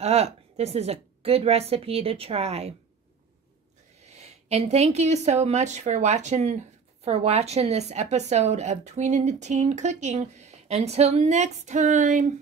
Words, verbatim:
up. This is a good recipe to try. And thank you so much for watching for watching this episode of Tween and Teen Cooking. Until next time.